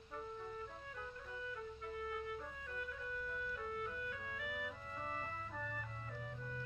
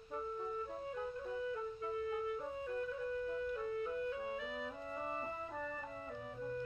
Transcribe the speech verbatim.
(no speech)